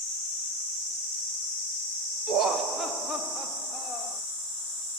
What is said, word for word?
(no speech)